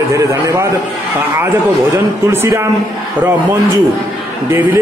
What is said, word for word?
धेरै धन्यवाद। आजको भोजन तुलसीराम र मन्जु देवीले